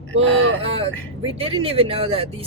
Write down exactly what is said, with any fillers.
Well, uh, we didn't even know that these